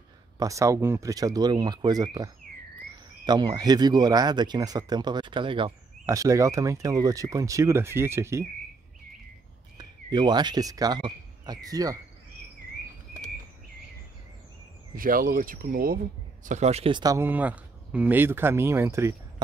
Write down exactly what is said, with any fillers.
passar algum preteador, alguma coisa para dar uma revigorada aqui nessa tampa, vai ficar legal. Acho legal também que tem o logotipo antigo da Fiat aqui. Eu acho que esse carro aqui, ó, já é o logotipo novo, só que eu acho que eles estavam numa, no meio do caminho entre